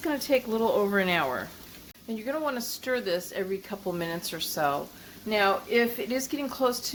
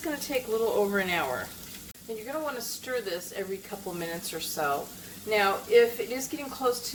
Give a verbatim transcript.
It's going to take a little over an hour. And you're going to want to stir this every couple minutes or so. Now, if it is getting close to